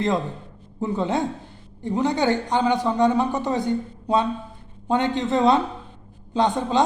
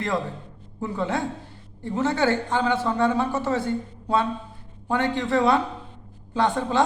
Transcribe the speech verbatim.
দিয়ে হবে গুণ করলে, হ্যাঁ এই গুণাকারে আর মাইনাস ওয়ান এর মান কত পেয়েছি ওয়ান, ওয়ানের কিউবে ওয়ান প্লাসের প্লাস